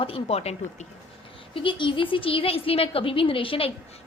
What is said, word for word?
बहुत इंपॉर्टेंट होती है, क्योंकि ईजी सी चीज़ है, इसलिए मैं कभी भी नरेशन